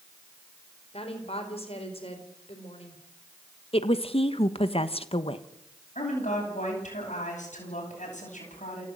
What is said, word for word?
Danny bobbed his head and said, "Good morning." It was he who possessed the whip. Ermengarde wiped her eyes to look at such a prodded